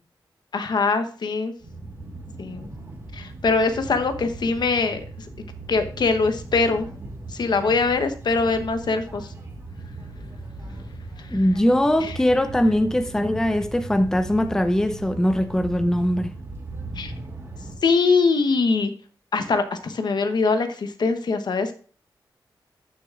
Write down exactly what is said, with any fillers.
Ajá, sí, sí. Pero eso es algo que sí me, que, que lo espero. Si la voy a ver, espero ver más elfos. Yo quiero también que salga este fantasma travieso, no recuerdo el nombre. Sí, hasta, hasta se me había olvidado la existencia, ¿sabes?